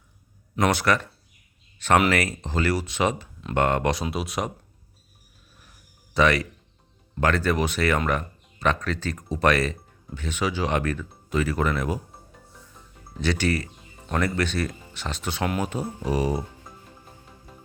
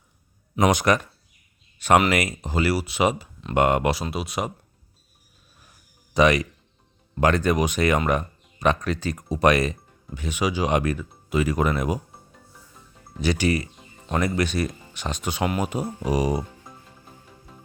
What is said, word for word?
নমস্কার। সামনেই হোলি উৎসব বা বসন্ত উৎসব, তাই বাড়িতে বসেই আমরা প্রাকৃতিক উপায়ে ভেষজ আবির তৈরি করে নেব, যেটি অনেক বেশি স্বাস্থ্যসম্মত ও